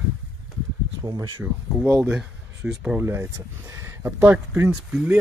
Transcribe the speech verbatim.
с помощью кувалды все исправляется. А так, в принципе, лес